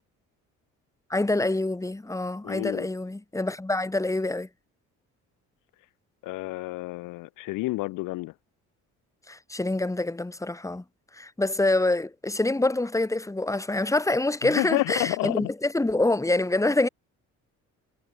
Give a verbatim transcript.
عايدة الأيوبي، اه عايدة امم الأيوبي، أنا بحب عايدة الأيوبي أوي. آه شيرين برضو جامدة. شيرين جامدة جدا بصراحة. بس آه، شيرين برضو محتاجة تقفل بقها شوية، مش عارفة ايه المشكلة ان الناس تقفل بقهم يعني بجد محتاجين